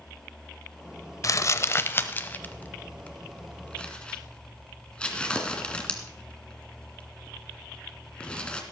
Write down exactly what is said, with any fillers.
(no speech)